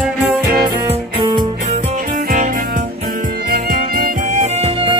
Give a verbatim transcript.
(no speech)